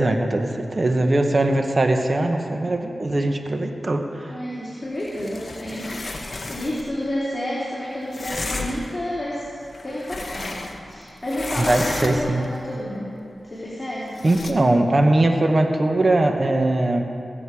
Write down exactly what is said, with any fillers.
Ah, com toda certeza, viu? Seu aniversário esse ano foi maravilhoso, a gente aproveitou. Ai, a gente aproveitou, né? Se tudo der certo, também que eu não quero muita, mas tem um pouco. Mas me fala, Vai ser sim. você fez certo? Então, a minha formatura é,